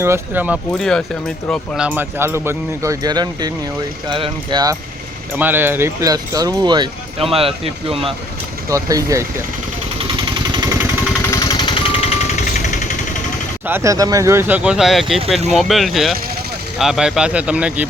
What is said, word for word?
વસ્તુ આમાં પૂરી હશે મિત્રો, પણ આમાં ચાલુ બંધની કોઈ ગેરંટી નહીં હોય, કારણ કે આ તમારે રિપ્લેસ કરવું હોય તમારા સીપીયુમાં તો થઈ જાય છે. સાથે તમે જોઈ શકો છો આ કીપેડ મોબાઈલ છે. આ ભાઈ પાસે તમને કીપેડ